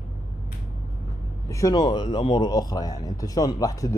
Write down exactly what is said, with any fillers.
شنو الامور الاخرى يعني انت شلون راح تدري